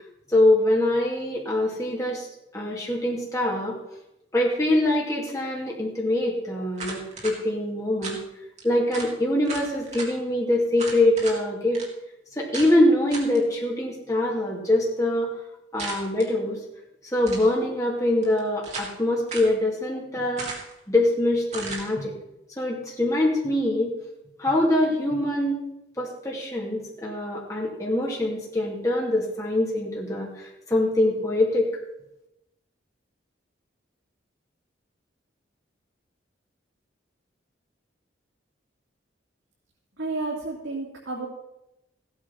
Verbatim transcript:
So when I uh, see the uh, shooting star, I feel like it's an intimate, uh, like fitting moment, like an universe is giving me the secret uh, gift. So even knowing that shooting stars are just the uh, meadows, so burning up in the atmosphere doesn't uh, dismiss the magic. So it reminds me how the human perceptions uh, and emotions can turn the science into the something poetic. I also think our